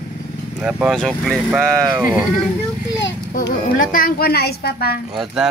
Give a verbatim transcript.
Napang sukli pa. Ulatang ko na is papa.